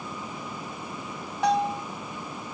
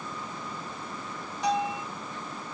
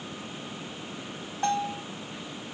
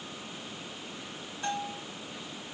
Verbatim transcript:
(no speech)